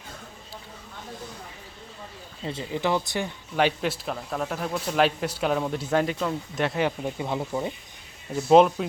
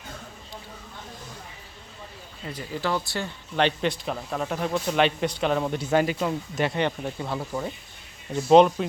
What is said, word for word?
এই যে এটা হচ্ছে লাইট পেস্ট কালার, কালারটা থাকবে হচ্ছে লাইট পেস্ট কালারের মধ্যে। ডিজাইনটা একটু আমি দেখাই আপনাদেরকে ভালো করে। এই যে বল প্রিন্ট